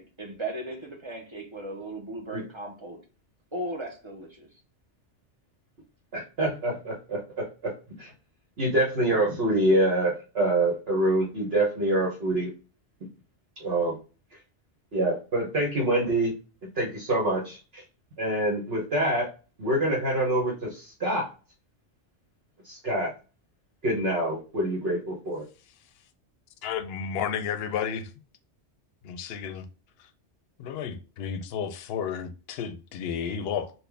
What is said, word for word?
embedded into the pancake with a little blueberry compote. Oh, that's delicious. You definitely are a foodie, uh, uh, Arun. You definitely are a foodie. Um, yeah, but thank you, Wendy. Thank you so much. And with that, we're going to head on over to Scott. Scott, good now. What are you grateful for? Good morning, everybody. I'm thinking, what am I grateful for today? Well,